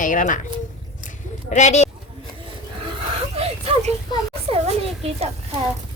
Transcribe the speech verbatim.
อีกแล้วนะ ready ฉันจะฟังเสียงวันนี้กี่จับแพ้